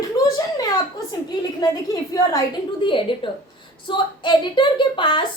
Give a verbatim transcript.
conclusion में आपको simply लिखना है, देखिए if you are writing to the editor, so editor के पास